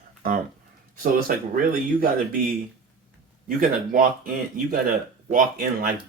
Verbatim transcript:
Um, so it's like really you gotta be, you gotta walk in, you gotta walk in like